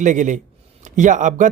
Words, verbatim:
गेले. या अपघात